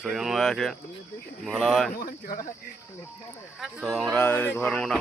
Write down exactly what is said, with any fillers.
শয়ন হয়ে আছে ভালো হয়। তো আমরা ঘর মোটামুটি